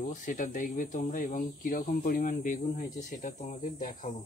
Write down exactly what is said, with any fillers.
সেটা দেখবে তোমরা এবং কীরকম পরিমাণ বেগুন হয়েছে সেটা তোমাদের দেখাবো।